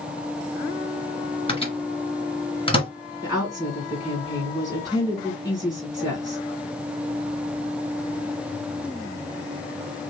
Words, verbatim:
The outset of the campaign was attended with easy success.